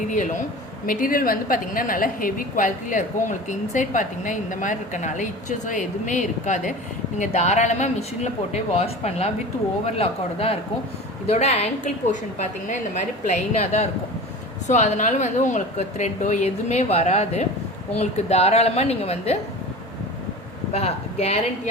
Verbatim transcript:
மெட்டீரியலும் material வந்து பார்த்திங்கன்னா நல்லா ஹெவி குவாலிட்டியில் இருக்கும். உங்களுக்கு இன்சைட் பார்த்திங்கன்னா இந்த மாதிரி இருக்கனால இச்சஸோ எதுவுமே இருக்காது. நீங்கள் தாராளமாக மிஷினில் போட்டே வாஷ் பண்ணலாம். வித் ஓவர்லாக்கோடு தான் இருக்கும். இதோட ஆங்கிள் போர்ஷன் பார்த்திங்கன்னா இந்த மாதிரி ப்ளைனாக தான் இருக்கும். ஸோ அதனால் வந்து உங்களுக்கு த்ரெட்டோ எதுவுமே வராது. உங்களுக்கு தாராளமாக நீங்கள் வந்து கேரண்டியாக